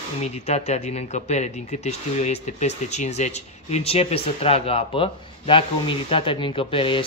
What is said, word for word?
umiditatea din încăpere, din câte știu eu, este peste cincizeci, începe să tragă apă. Dacă umiditatea din încăpere